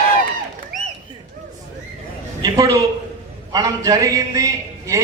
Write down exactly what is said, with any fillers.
ఇప్పుడు మనం జరిగింది